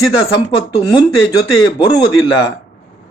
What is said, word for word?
ಗಳಿಸಿದ ಸಂಪತ್ತು ಮುಂದೆ ಜೊತೆ ಬರುವುದಿಲ್ಲ.